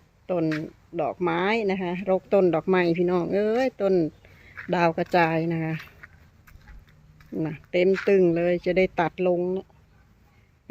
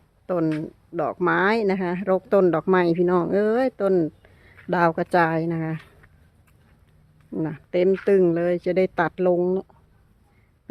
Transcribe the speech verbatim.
ต้นดอกไม้นะคะรกต้นดอกไม้พี่น้องเอ้ยต้นดาวกระจายนะคะนะเต็มตึงเลยจะได้ตัดลง